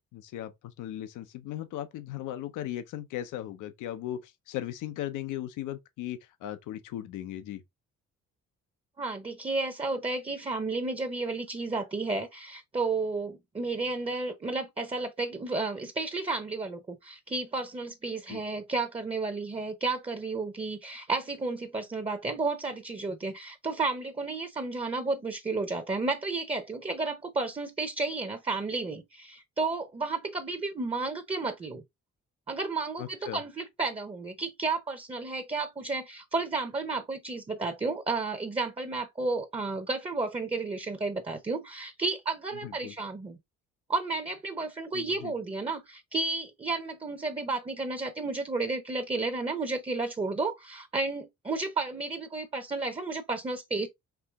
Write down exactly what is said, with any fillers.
जैसे आप personal relationship में हो तो आपके घर वालों का रिएक्शन कैसा होगा? क्या वो सर्विसिंग कर देंगे उसी वक़्त कि अ, थोड़ी छूट देंगे? जी। हाँ, देखिए ऐसा होता है कि फैमिली में जब ये वाली चीज़ आती है, तो मेरे अंदर मतलब ऐसा लगता है कि अ, स्पेशली फैमिली वालों को कि पर्सनल स्पेस जी। है, क्या करने वाली है, क्या कर रही होगी, ऐसी कौन-सी पर्सनल बातें हैं, बहुत सारी चीज़ें होती हैं। तो फैमिली को ना ये समझाना बहुत मुश्किल हो जाता है। मैं तो ये कहती हूँ कि अगर आपको पर्सनल स्पेस चाहिए ना फैमिली में, तो वहाँ पे कभी भी माँग के मत लो। अगर माँगोगे तो अच्छा। कॉन्फ्लिक्ट पैदा होंगे कि क्या पर्सनल है, क्या कुछ है। फॉर एग्जांपल मैं आपको एक चीज़ बताती हूँ अ, एग्जांपल मैं आपको अ, गर्लफ्रेंड बॉयफ्रेंड के रिलेशन का ही बताती हूँ कि अगर मैं बिल्कुल। परेशान हूँ और मैंने अपने बॉयफ्रेंड को ये जी। बोल दिया ना कि यार मैं तुमसे अभी बात नहीं करना चाहती, मुझे थोड़ी देर के लिए अकेले रहना है, मुझे अकेला छोड़ दो एंड मुझे प मेरी भी कोई पर्सनल लाइफ है, मुझे पर्सनल स्पेस